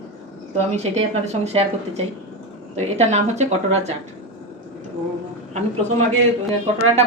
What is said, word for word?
তো আমি সেটাই আপনাদের সঙ্গে শেয়ার করতে চাই। তো এটার নাম হচ্ছে কটোরা চাট। তো আমি প্রথম আগে কটোরাটা